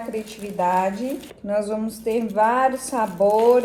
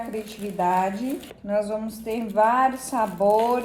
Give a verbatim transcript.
criatividade, nós vamos ter vários sabores.